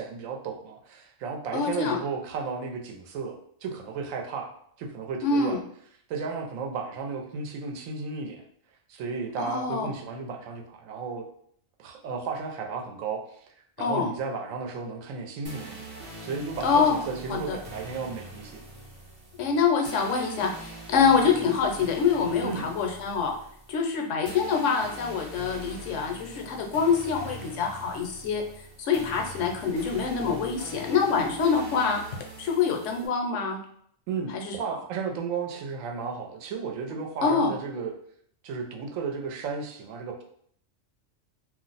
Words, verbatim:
比较陡嘛，然后白天的时候看到那个景色就可能会害怕，就可能会腿软，嗯、再加上可能晚上那个空气更清新一点，所以大家会更喜欢去晚上去爬。然后，呃，华山海拔很高，然后你在晚上的时候能看见星星，所以你晚上景色其实会比白天要美一些。哎，那我想问一下，嗯，我就挺好奇的，因为我没有爬过山哦。就是白天的话，在我的理解啊，就是它的光线会比较好一些，所以爬起来可能就没有那么危险。那晚上的话，是会有灯光吗？嗯，还是华华山的灯光其实还蛮好的。其实我觉得这跟华山的这个就是独特的这个山形啊，这个